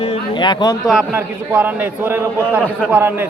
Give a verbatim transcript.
এখন তো আপনার কিছু করার নেই, চোরের উপর তার কিছু করার নেই।